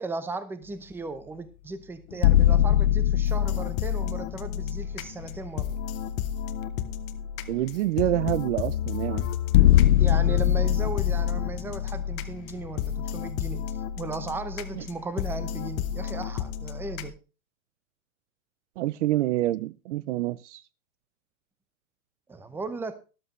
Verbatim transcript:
الاسعار بتزيد في يوم وبتزيد في الت- يعني الاسعار بتزيد في الشهر مرتين والمرتبات بتزيد في السنتين مره. وبتزيد زيادة هبلة أصلا يعني. يعني لما يزود يعني لما يزود حد ميتين جنيه ولا تلتمية جنيه والاسعار زادت في مقابلها ألف جنيه، يا اخي احد ده ايه ده؟ ألف جنيه يا ابني، ألف ونص. انا بقول لك